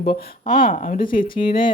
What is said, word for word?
അപ്പോൾ ആ അവൻ്റെ ചേച്ചീനെ